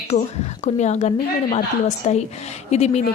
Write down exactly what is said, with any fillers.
కొన్ని గణనీయమైన మార్పులు వస్తాయి. ఇది మీ